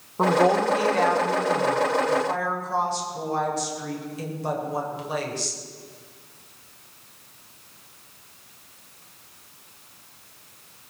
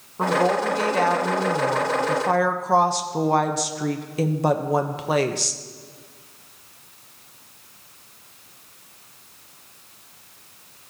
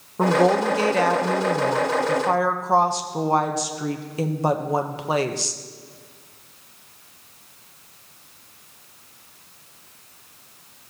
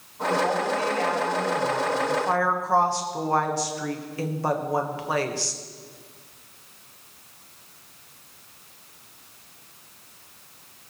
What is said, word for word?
From Golden Gate Avenue north, the fire crossed the wide street in but one place.